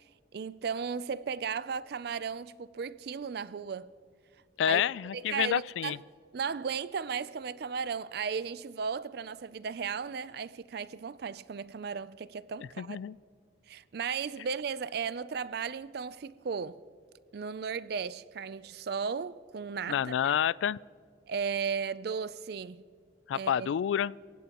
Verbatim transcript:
Então você pegava camarão, tipo, por quilo na rua. Aí eu É, falei, aqui cara, vendo a gente assim. tá- não aguenta mais comer camarão. Aí a gente volta pra nossa vida real, né? Aí fica, ai, que vontade de comer camarão, porque aqui é tão caro. Mas beleza, é, no trabalho então ficou no Nordeste, carne de sol com Na nata, nata, é, doce, rapadura.